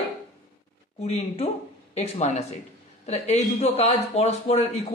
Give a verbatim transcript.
কুড়ি into x minus eight. তাহলে এই দুটো কাজ পরস্পরের ইকুয়াল।